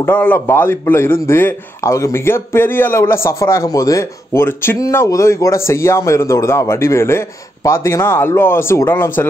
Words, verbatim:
உடல்நல பாதிப்புல இருந்து அவங்க மிகப்பெரிய அளவுல சஃபர் ஆகும்போது ஒரு சின்ன உதவி கூட செய்யாம இருந்தவர் தான் வடிவேலு. பாத்தீங்கன்னா அல்வாவாசு உடல்நலம்